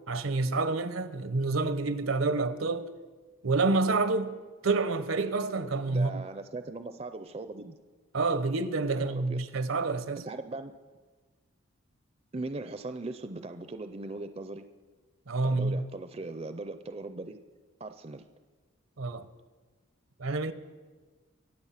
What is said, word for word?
عشان يصعدوا منها النظام الجديد بتاع دوري الأبطال. ولما صعدوا طلعوا من فريق أصلا كان منهار. ده انا سمعت ان هم صعدوا بصعوبه جدا. اه بجدا، ده يا كانوا نهار ابيض. مش هيصعدوا انت أساسا. عارف بقى مين الحصان الاسود بتاع البطوله دي من وجهه نظري؟ اه بتاع دوري مين؟ ابطال افريقيا، دوري ابطال اوروبا دي. ارسنال. اه. أنا من